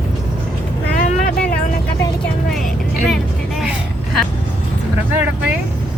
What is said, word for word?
നമ്മളെ ബലൂണൊക്കെ പേടിക്കാൻ പോയി. എവിടെ പോയി